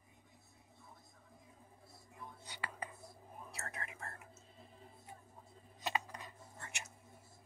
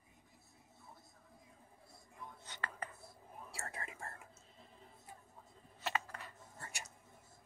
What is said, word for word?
You're a dirty bird.